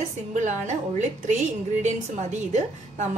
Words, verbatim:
Simple ആണ്. only three ingredients മതി ഇത്.